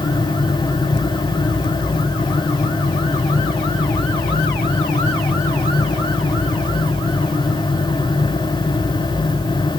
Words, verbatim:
(no speech)